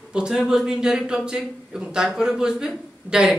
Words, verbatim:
প্রথমে বসবে indirect object এবং তারপরে বসবে ডাইরেক্ট